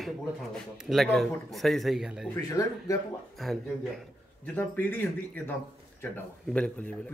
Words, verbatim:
ਤੇ ਪੂਰਾ ਥਾਂ ਲੱਗਾ ਲੱਗਾ ਸਹੀ ਸਹੀ ਗੱਲ ਹੈ ਜੀ। ਪਿਛਲੇ ਗੈਪ ਵਾ ਹਾਂਜੀ ਜਿੱਦਾਂ ਪੀੜੀ ਹੁੰਦੀ ਇਦਾਂ ਚੱਡਾ ਵਾ। ਬਿਲਕੁਲ ਜੀ ਬਿਲਕੁਲ।